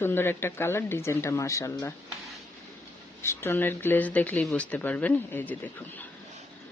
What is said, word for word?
সুন্দর একটা কালার, ডিজাইনটা মাশাআল্লাহ। স্টোনের গ্লেজ দেখলেই বুঝতে পারবেন। এই যে দেখুন।